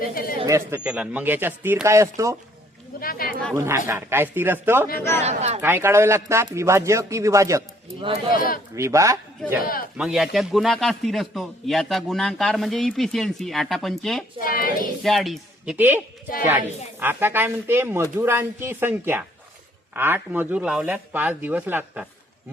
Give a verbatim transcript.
व्यस्त चलन. मग याच्या स्थिर काय असतो? गुणाकार. काय स्थिर असतो? काय काढावे लागतात? विभाज्य की विभाजक? विभाजक. मग याच्यात गुणाकार स्थिर असतो. याचा गुणाकार म्हणजे इफिशियन्सी. आठ पंचे चाळीस. किती? चाळीस. आता काय म्हणते? मजुरांची संख्या. आठ मजूर लावल्यास पाच दिवस लागतात.